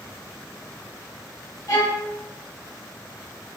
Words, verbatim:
(no speech)